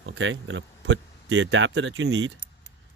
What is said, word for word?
Okay, I'm gonna put the adapter that you need